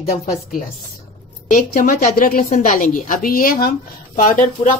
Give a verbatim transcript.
एकदम first class. एक चम्मच अदरक लहसुन डालेंगे। अभी ये हम पाउडर पूरा